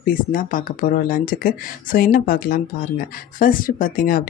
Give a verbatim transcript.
Piece தான் பார்க்க போகிறோம் லஞ்சுக்கு. ஸோ என்ன பார்க்கலான்னு பாருங்கள். ஃபர்ஸ்ட்டு பார்த்திங்க அப்படி